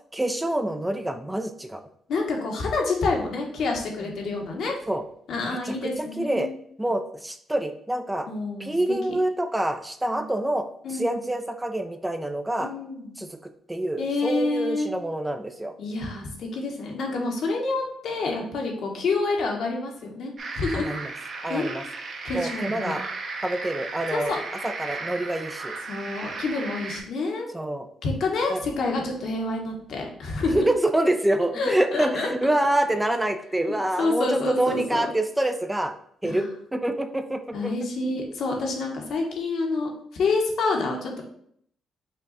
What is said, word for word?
粧のノリがまず違う。なんかこう肌自体もね、ケアしてくれてるようなね。そう。めああ、ちゃいいくちゃです綺ね。麗。もうしっとり。なんか、おー、ピー素リング敵。とかした後のツヤうん。ツヤさ加減みたいなのうがん。続くっていう、そういう品えー、物なんですよ。いやー、素敵ですね。なんかもうそれによって、やっぱりこう キューオーエル 上がりますよね。上がります。上がりね。ます。化もう手間が粧が。省ける。あそうそう。の、朝からノリがいいし。そう、気分もいいしね。そ結果ね、う。世界がちょっと平和になって。そうですよ。うわーってならなくて、うわー、そうもうちそうょっとそうどうそうにかっていうそストレスが減る。う。大事。そう、私なんか最近あの、フェイスパウダーをちょっと